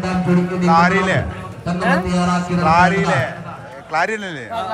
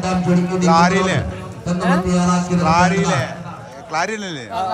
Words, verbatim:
ക്ലാരിയിലെ ക്ലാരിയിലെ ക്ലാരിയിലല്ലേ